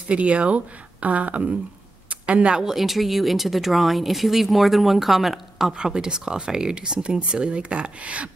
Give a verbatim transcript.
video, um, and that will enter you into the drawing. If you leave more than one comment, I'll probably disqualify you or do something silly like that.